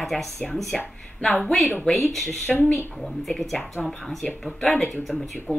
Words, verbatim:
大家想想，那为了维持生命，我们这个甲状螃蟹不断的就这么去工